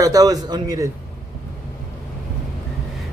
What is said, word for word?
That was unmuted.